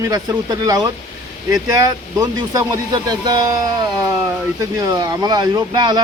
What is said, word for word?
मी रस्त्यावर उतरलेलो आहोत. येत्या दोन दिवसामध्ये जर त्यांचा इथं आम्हाला निरोप नाही आला